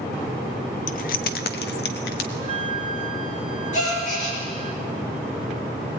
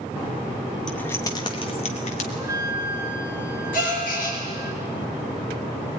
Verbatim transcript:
(no speech)